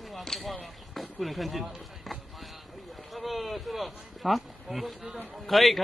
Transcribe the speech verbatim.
不能看近。那个是吧？啊？嗯，可以可以。